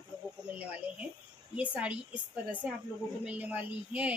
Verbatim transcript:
आप लोगों को मिलने वाले हैं। ये साड़ी इस तरह से आप लोगों को मिलने वाली है।